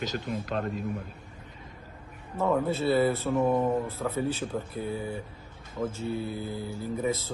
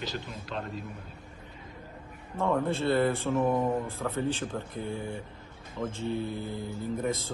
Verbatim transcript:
Se tu non parli di numeri. No, invece sono strafelice perché oggi l'ingresso